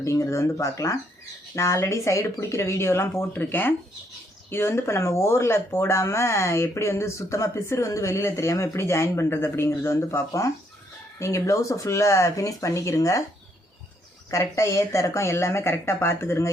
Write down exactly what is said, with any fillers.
அப்படிங்கிறது வந்து பார்க்கலாம். நான் ஆல்ரெடி சைடு பிடிக்கிற வீடியோலாம் போட்டிருக்கேன். இது வந்து இப்போ நம்ம ஓரில் போடாமல் எப்படி வந்து சுத்தமாக பிசுறு வந்து வெளியில் தெரியாமல் எப்படி ஜாயின் பண்ணுறது அப்படிங்கிறது வந்து பார்ப்போம். நீங்கள் ப்ளவுஸை ஃபுல்லாக ஃபினிஷ் பண்ணிக்கிறங்க. கரெக்டாக ஏற்ற இறக்கம் எல்லாமே கரெக்டாக பார்த்துக்கிறங்க.